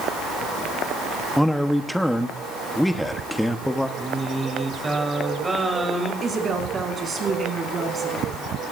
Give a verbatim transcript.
On our return, we had a camp of our... Isabella fell into smoothing her gloves again.